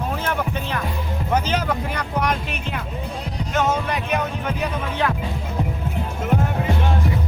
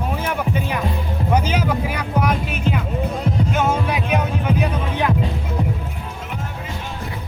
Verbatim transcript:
ਸੋਹਣੀਆਂ ਬੱਕਰੀਆਂ ਵਧੀਆ ਬੱਕਰੀਆਂ ਕੁਆਲਿਟੀ ਦੀਆਂ ਤੇ ਹੋਰ ਲੈ ਕੇ ਆਓ ਜੀ ਵਧੀਆ ਤੋਂ ਵਧੀਆ।